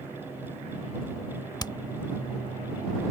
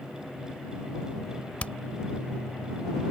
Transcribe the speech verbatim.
(no speech)